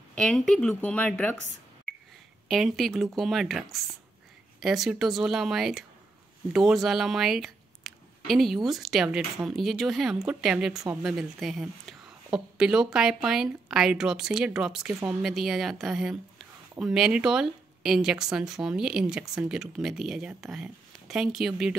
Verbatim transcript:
Anti-glaucoma drugs, anti-glaucoma drugs, एसीटोजोलामाइड, डोरजालामाइड in use tablet form, ये जो है हमको टैबलेट फॉर्म में मिलते हैं। और पिलोकाइपाइन आई ड्रॉप्स है, ये ड्रॉप्स के फॉर्म में दिया जाता है। और मैनिटॉल इंजेक्शन फॉर्म, ये इंजेक्शन के रूप में दिया जाता है। Thank you.